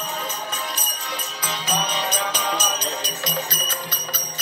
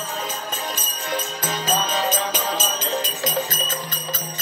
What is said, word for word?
(no speech)